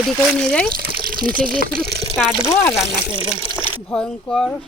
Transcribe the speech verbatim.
Ready করে নিয়ে যাই, নিচে গিয়ে শুধু কাটবো আর রান্না করবো। ভয়ঙ্কর